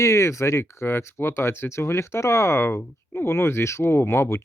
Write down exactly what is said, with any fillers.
І за рік експлуатації цього ліхтара, ну, воно зійшло, мабуть